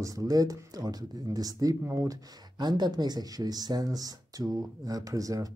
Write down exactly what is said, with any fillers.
the lid or to, in the sleep mode, and that makes actually sense to uh, preserve